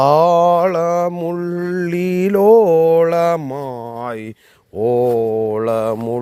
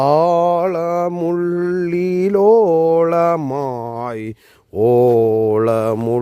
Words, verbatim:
ആളമുള്ളിലോളമായി ഓളമു